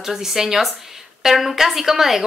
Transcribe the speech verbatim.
otros diseños, pero nunca así como de